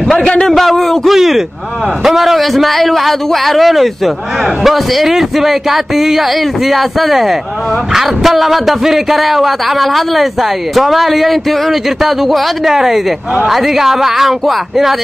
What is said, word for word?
marka nin baa wuxuu ku yiri Umarow Ismaaciil waxaad ugu caroonayso boos iriirsi bay ka tihiyo il siyaasadehe carta lama dafiri kare waad amal hadlaysay Soomaaliya intii cuni jirtaad ugu cod dheerayde adiga haba caan ku ah inaad